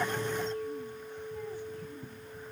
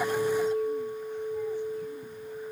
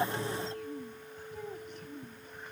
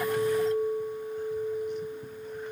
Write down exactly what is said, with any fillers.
(no speech)